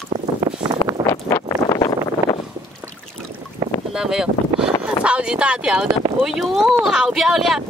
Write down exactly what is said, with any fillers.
看到没有？超级大条的，哎呦，好漂亮！